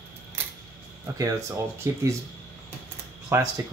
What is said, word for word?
Okay, let's all keep these plastic